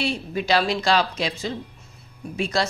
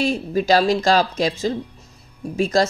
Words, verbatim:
vitamin का आप capsule B का